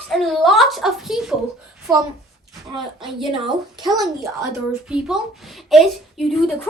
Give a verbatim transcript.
and lots of people from, uh, you know, killing the other people is you do the